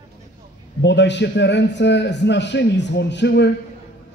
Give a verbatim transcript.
Bodaj się te ręce z naszymi złączyły,